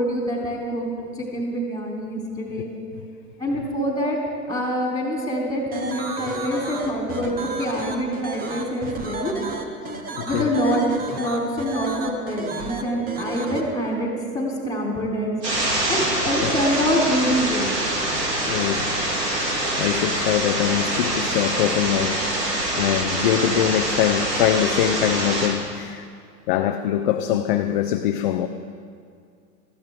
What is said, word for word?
told you that I cooked chicken biryani yesterday. And before that, uh, when you said that onion fried rice, I thought about okay, I will try this as well with a lot, lots and lots of veggies, and I even added some scrambled eggs, and it turned out really good. So I should try that. I will keep this shop open now. And you have to go next time trying the same kind of method. I'll have to look up some kind of recipe from